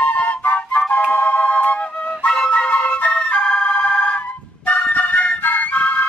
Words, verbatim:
(no speech)